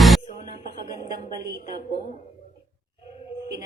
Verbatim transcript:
So, napakagandang balita po.